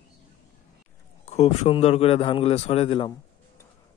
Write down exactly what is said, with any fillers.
খুব সুন্দর করে ধানগুলো ছড়ে দিলাম।